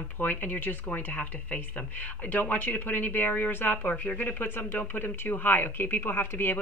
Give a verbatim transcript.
point, and you're just going to have to face them. I don't want you to put any barriers up, or if you're going to put some, don't put them too high, okay? People have to be able